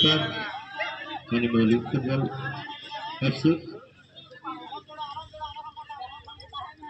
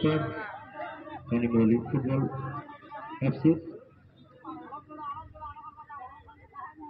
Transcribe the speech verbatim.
Kanimolu Football F C.